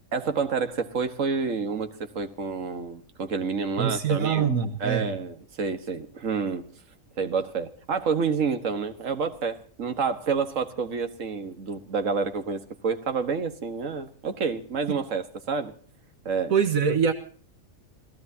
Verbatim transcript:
Essa Pantera que você foi, foi uma que você foi com, com aquele menino lá, seu amigo? Luciana, é. É, sei, sei. Hum, sei, boto fé. Ah, foi ruinzinho então, né? É, eu boto fé. Não tá, pelas fotos que eu vi, assim, do- da galera que eu conheço que foi, tava bem assim, ah, ok, mais uma festa, sabe? É, Pois é, e a-